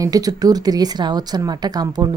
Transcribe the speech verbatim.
ఇంటి చుట్టూరు తిరిగేసి రావచ్చు అనమాట కాంపౌండ్